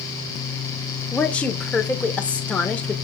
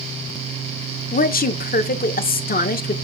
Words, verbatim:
Weren't you perfectly astonished with